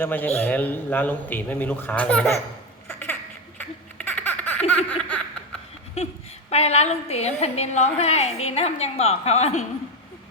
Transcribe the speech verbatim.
จะมาจากไหนร้านลุงตีไม่มีลูกค้าเลยเนี่ยไปร้านลุงตีแผ่นดินร้องไห้ดีนะยังบอกเขา